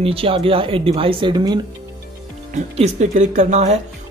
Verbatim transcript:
नीचे आ गया है डिवाइस एडमिन, इस पे क्लिक करना है